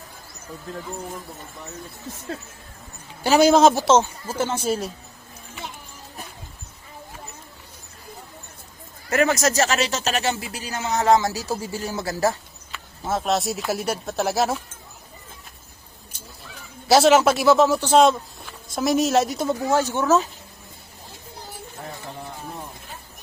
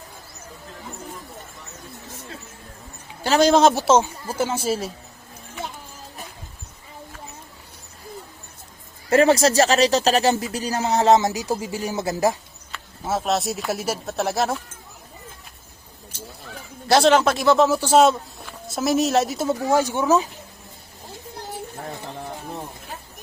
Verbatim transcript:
Tignan mo yung mga buto. Buto ng sili. Pero magsadya ka rito talagang bibili ng mga halaman. Dito bibili ng maganda. Mga klase, di kalidad pa talaga, no? Kaso lang, pag ibaba mo to sa sa Manila, dito mabuhay siguro, no?